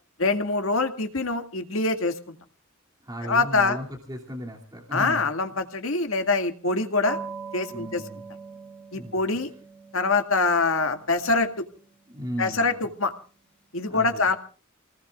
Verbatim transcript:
రెండు, మూడు రోజులు టిఫిను ఇడ్లీయే చేసుకుంటాం. తర్వాత హాయిగా అల్లం పచ్చడి చేసుకొని తినేస్తారు. ఆ! ఆ! అల్లం పచ్చడి లేదా ఈ పొడి గూడా చేసి హ్మ్. ఉంచేసుకుంటాను. ఈ హ్మ్. పొడి తర్వాత పెసరట్టు, హ్మ్. పెసరట్టు ఉప్మా ఇది కూడా అదే. చాలా